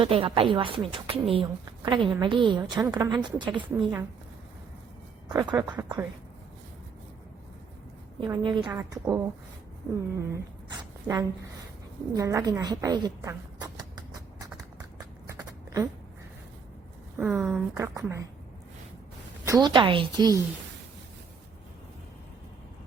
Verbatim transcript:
내가 빨리 왔으면 좋겠네요. 그러겠냐 말이에요. 저는 그럼 한숨 자겠습니다. 콜콜콜콜. 이건 여기다가 두고 음, 난 연락이나 해봐야겠다. 응? 음, 그렇구만. 두 달 뒤.